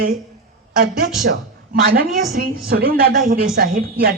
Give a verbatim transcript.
अध्यक्ष माननीय श्री सुरेंद्रदादा हिरे साहेब या